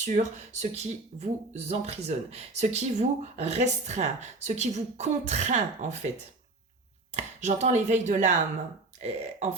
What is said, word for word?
sur ce qui vous emprisonne, ce qui vous restreint, ce qui vous contraint en fait. J'entends l'éveil de l'âme. En